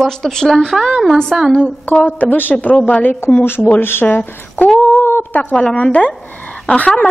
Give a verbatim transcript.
boshqa shular hammasi ani katta высший probali kumush bo'lishi ko'p taqvalamanda. Hamma